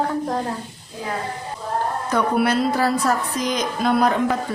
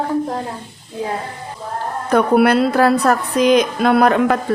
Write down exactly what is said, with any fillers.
Barang. Ya. Dokumen transaksi nomor empat belas.